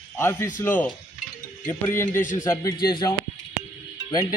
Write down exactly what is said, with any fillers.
ఆఫీసులో representation submit చేసాం. వెంటనే